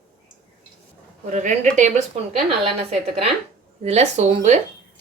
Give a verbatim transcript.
ஒரு ரெண்டு டேபிள் ஸ்பூனுக்கு நல்லெண்ணெய் சேர்த்துக்கிறேன். இதில் சோம்பு,